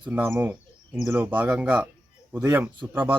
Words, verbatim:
స్తున్నాము. ఇందులో భాగంగా ఉదయం సుప్రభాత